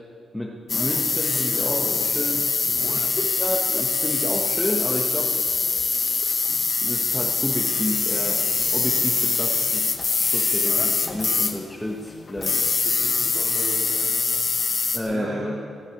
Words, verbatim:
Mit Münzen finde ich auch schön. Ja, das finde ich auch schön, aber ich glaube, das ist halt subjektiv, eher objektiv betrachtet, das Schussgerät ist nicht unter den Schild bleibt. Äh,